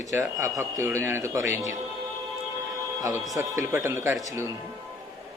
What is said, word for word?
ആ ഭക്തിയോട് ഞാനത് പറയുകയും ചെയ്തു. അവർക്ക് സത്യത്തിൽ പെട്ടെന്ന് കരച്ചിൽ വന്നു.